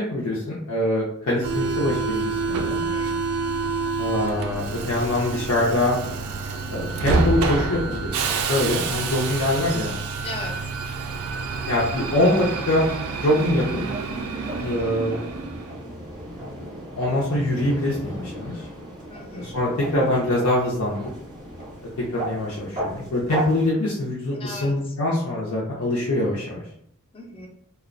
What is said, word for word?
Yapabilirsin. Eee, kaliteli savaş filmi istiyorum. Aaa, öte yandan dışarıda, eee, tempolu koşu yapabilirsin. Şöyle, hani jogging'ler var ya, Evet. yani bir on dakika jogging yapıp, eee, ondan sonra yürüyebilirsin yavaş yavaş. Hı hı. Sonra tekrardan biraz daha hızlanmak, eee, tekrardan yavaş yavaş yürümek. Böyle tempolu ilerleyebilirsin. Vücudun Evet. ısındıktan sonra zaten alışıyor yavaş yavaş. Hı hı.